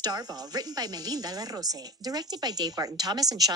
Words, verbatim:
Starball, written by Melinda La Rose, directed by Dave Barton Thomas and Sean